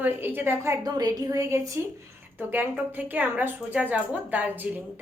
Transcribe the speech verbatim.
তো এই যে দেখো একদম রেডি হয়ে গেছি। তো গ্যাংটক থেকে আমরা সোজা যাব দার্জিলিং।